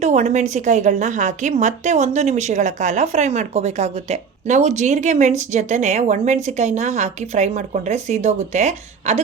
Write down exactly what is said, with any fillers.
ಒಣಮೆಣಸಿಕಾಯಿಗಳನ್ನ ಹಾಕಿ ಮತ್ತೆ ಒಂದು ನಿಮಿಷಗಳ ಕಾಲ ಫ್ರೈ ಮಾಡ್ಕೋಬೇಕಾಗುತ್ತೆ. ನಾವು ಜೀರಿಗೆ ಮೆಣಸು ಜೊತೆನೆ ಒಣಮೆಣಸಿಕಾಯಿನ ಹಾಕಿ ಫ್ರೈ ಮಾಡ್ಕೊಂಡ್ರೆ ಸೀದೋಗುತ್ತೆ. ಅದಕ್ಕೆ